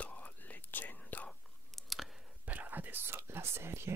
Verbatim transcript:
sto leggendo. Per adesso la serie